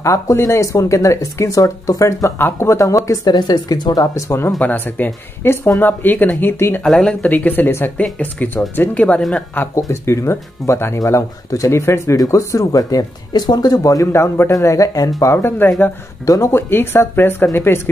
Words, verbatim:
आपको लेना है इस फोन के अंदर स्क्रीनशॉट, तो फ्रेंड्स मैं आपको बताऊंगा किस तरह से स्क्रीनशॉट आप इस फोन में बना सकते हैं। इस फोन में आप एक नहीं तीन अलग अलग तरीके से ले सकते हैं स्क्रीनशॉट, जिनके बारे में आपको इस वीडियो में बताने वाला हूं। तो चलिए फ्रेंड्स वीडियो को शुरू करते हैं। इस फोन का जो वॉल्यूम डाउन बटन रहेगा एंड पावर बटन रहेगा, दोनों को एक साथ प्रेस करने पे